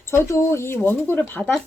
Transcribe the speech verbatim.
저도 이 원고를 받았을